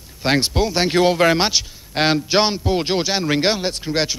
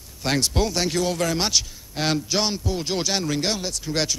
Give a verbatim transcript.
Thanks, Paul. Thank you all very much. And John, Paul, George and Ringo, let's congratulate